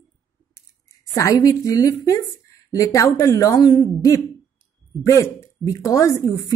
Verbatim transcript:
Sigh with relief means let out a long deep breath because you feel